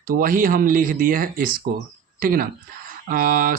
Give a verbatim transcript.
तो वही हम लिख दिए हैं इसको, ठीक है ना।